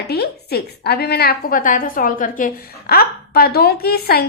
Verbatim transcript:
Thirty six. अभी मैंने आपको बताया था सॉल्व करके। अब पदों की संख्या